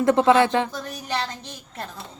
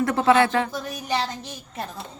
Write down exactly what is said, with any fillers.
ഇതിപ്പോ പറയാത്ത